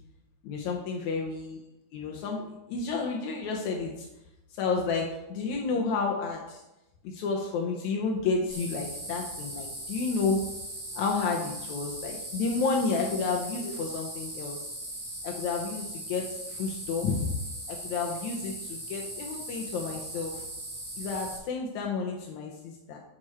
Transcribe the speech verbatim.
you know, something very, you know, some it's just you you just said it. So I was like, do you know how hard it was for me to even get you like that thing? Like, do you know how hard it was? Like the money I could have used it for something else. I could have used it to get food stuff. I could have used it to get even things for myself. If I had sent that money to my sister,